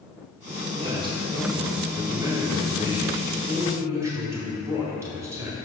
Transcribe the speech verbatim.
Fast, the demand for information only measurable to be brought to his tent.